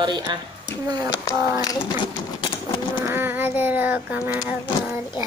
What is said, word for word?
Qari'ah. Mal qari'ah. Wa ma adraka mal qari'ah.